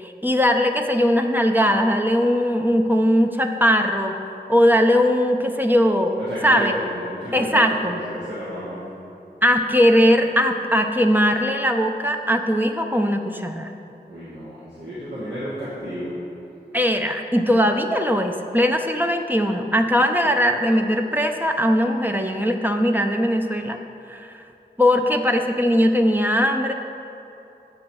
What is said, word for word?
y darle, qué sé yo, unas nalgadas, darle un, un, con un chaparro o darle un, qué sé yo, ¿sabe? Exacto. A querer, a, a quemarle la boca a tu hijo con una cuchara. Uy, no, en serio, eso también era un castigo. Era, y todavía lo es, pleno siglo veintiuno. Acaban de agarrar, de meter presa a una mujer allá en el estado Miranda, en Venezuela, porque parece que el niño tenía hambre.